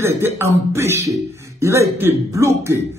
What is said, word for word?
Il a été empêché, il a été bloqué.